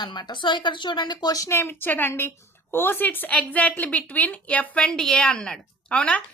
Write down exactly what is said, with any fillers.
అనమాట. సో ఇక్కడ చూడండి క్వశ్చన్ ఏమి ఇచ్చాడండి, who sits exactly between F and ఏ అన్నాడు. అవునా,